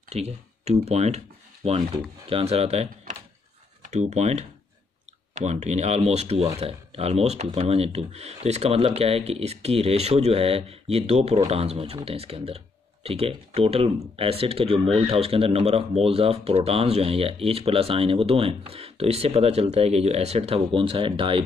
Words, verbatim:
ठीक है, two point one two, क्या आंसर आता है, टू पॉइंट वन टू, यानी ऑलमोस्ट टू आता है, ऑलमोस्ट टू पॉइंट वन या टू। तो इसका मतलब क्या है कि इसकी रेशो जो है ये दो प्रोटॉन्स मौजूद हैं इसके अंदर, ठीक है। टोटल एसिड का जो मोल था उसके अंदर number of moles of protons जो हैं या H प्लस आयन है वो दो हैं। तो इससे पता चलता है कि जो एसिड था वो कौन सा है, डाई